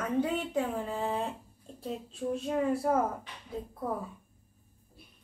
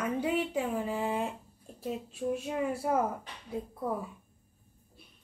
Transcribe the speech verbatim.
안 되기 때문에 이렇게 조심해서 넣고